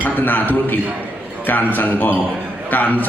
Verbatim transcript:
พัฒนาธุรกิจการส่งออกการ